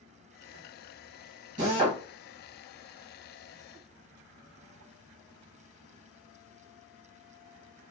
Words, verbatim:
(no speech)